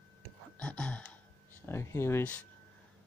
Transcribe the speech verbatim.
So here is